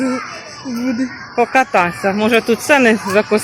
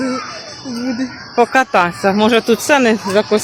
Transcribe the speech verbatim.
покататися. Може тут все не закос.